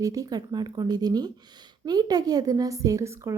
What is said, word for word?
ರೀತಿ ಕಟ್ ಮಾಡ್ಕೊಂಡಿದ್ದೀನಿ. ನೀಟಾಗಿ ಅದನ್ನು ಸೇರಿಸ್ಕೊಳ್ಳೋ